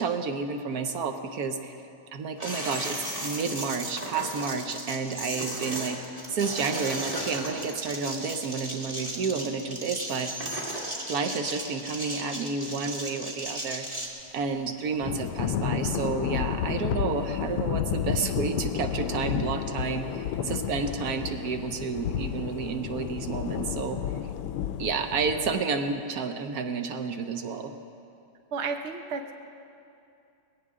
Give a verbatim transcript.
challenging even for myself, because I'm like, oh my gosh, it's mid-March, past March, and I've been like, since January, I'm like, okay, I'm going to get started on this, I'm going to do my review, I'm going to do this, but life has just been coming at me one way or the other, and three months have passed by. So yeah, I don't know, I don't know what's the best way to capture time, block time, suspend time to be able to even really enjoy these moments. So yeah, I, it's something I'm, chal- I'm having a challenge with as well. Well, I think that